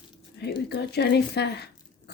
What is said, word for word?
Right, we got Jennifer